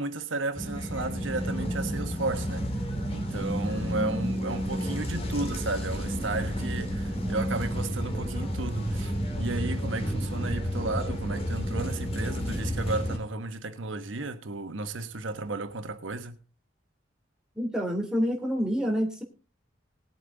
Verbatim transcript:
muitas tarefas relacionadas diretamente a Salesforce, né? Então é um, é um pouquinho de tudo, sabe? É um estágio que eu acabo encostando um pouquinho em tudo. E aí, como é que funciona aí pro teu lado? Como é que tu entrou nessa empresa? Tu disse que agora tá no ramo de tecnologia, tu, não sei se tu já trabalhou com outra coisa. Então, eu me formei em economia, né? Que se-